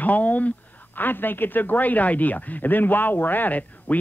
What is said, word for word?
home, I think it's a great idea. And then while we're at it, we